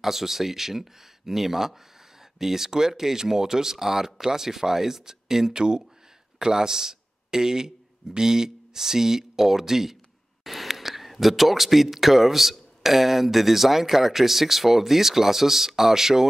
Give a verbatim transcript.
Association, NEMA, the square cage motors are classified into class A, B, C, or D. The torque speed curves and the design characteristics for these classes are shown